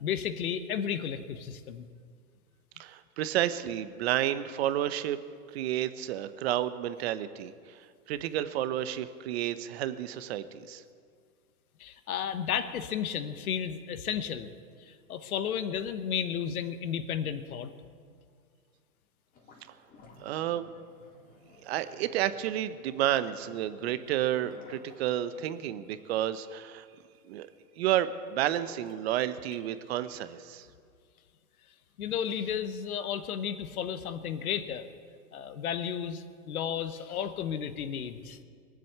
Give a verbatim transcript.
Basically, every collective system. Precisely, blind followership creates a crowd mentality. Critical followership creates healthy societies. Uh, that distinction feels essential. Uh, following doesn't mean losing independent thought. Um, I, it actually demands uh, greater critical thinking because uh, you are balancing loyalty with conscience. You know, leaders uh, also need to follow something greater, uh, values, laws, or community needs.